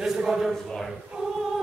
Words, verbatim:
Let's go,